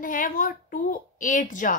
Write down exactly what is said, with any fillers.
है वो to eight जा